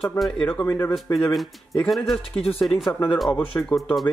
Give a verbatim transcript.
আপনারা এরকম ইন্টারফেস পেয়ে যাবেন। এখানে জাস্ট কিছু সেটিংস আপনাদের অবশ্যই করতে হবে।